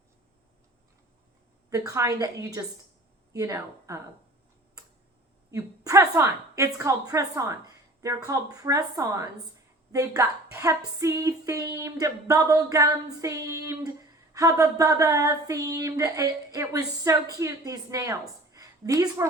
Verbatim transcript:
the kind that you just, you know, uh, you press on. It's called press-on. They're called press-ons. They've got Pepsi themed, bubblegum themed, Hubba Bubba themed. It, it was so cute, these nails. These were